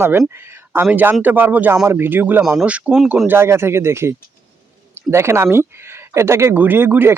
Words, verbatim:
জানাবেন, আমি জানতে পারবো যে আমার ভিডিওগুলো মানুষ কোন কোন জায়গা থেকে দেখে। দেখেন আমি এটাকে ঘুরিয়ে ঘুরিয়ে